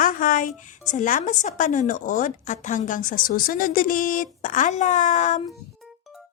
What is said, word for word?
Hi! Salamat sa panonood at hanggang sa susunod ulit. Paalam!